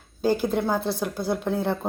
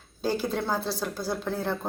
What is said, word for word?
ಬೇಕಿದ್ರೆ ಮಾತ್ರ ಸ್ವಲ್ಪ ಸ್ವಲ್ಪ ನೀರು ಹಾಕ್ಕೊಂಡು